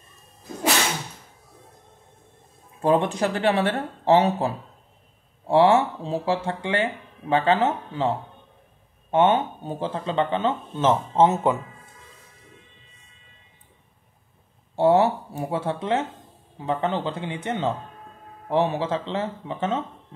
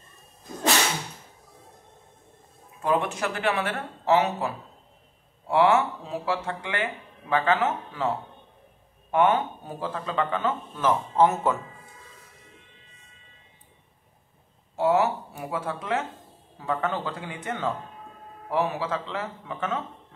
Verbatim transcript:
পরবর্তী শব্দটি আমাদের অঙ্কন। অ মুখ থাকলে বাঁকানো ন, অ মুখ থাকলে বাঁকানো ন, অঙ্কন। অ মুখ থাকলে বাঁকানো উপর থেকে নিচে ন, অ মুখ থাকলে বাঁকানো